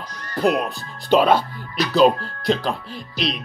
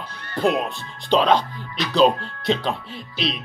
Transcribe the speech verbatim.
Pause, starter, ego, kicker, ego.